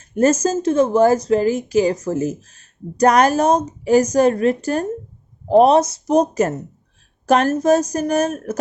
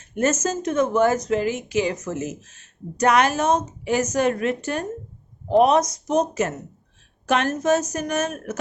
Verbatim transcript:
Listen to the words very carefully. Dialogue is a written or spoken conversational